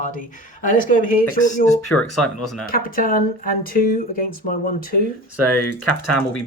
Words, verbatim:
Hardy. Uh, let's go over here. It's, your, your it's pure excitement, wasn't it? Capitan and two against my one two. So Capitan will be